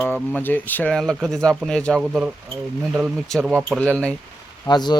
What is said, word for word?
म्हणजे शेळ्यांना कधीच आपण याच्या अगोदर मिनरल मिक्सचर वापरलेलं नाही. आज